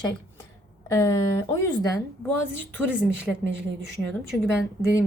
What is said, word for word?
Şey, e, o yüzden Boğaziçi Turizm İşletmeciliği düşünüyordum. Çünkü ben dediğim